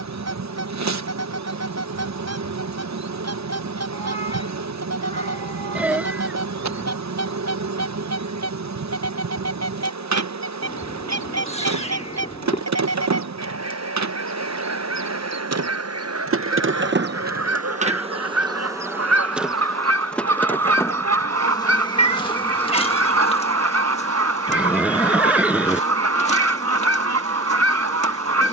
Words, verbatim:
(no speech)